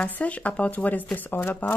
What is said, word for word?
message about what is this all about.